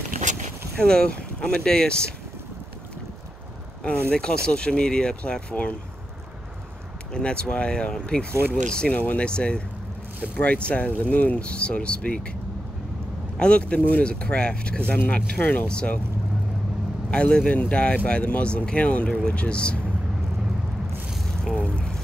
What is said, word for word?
Hello, Amadeus. Um, they call social media a platform. And that's why uh, Pink Floyd was, you know, when they say the bright side of the moon, so to speak. I look at the moon as a craft because I'm nocturnal, so I live and die by the Muslim calendar, which is um,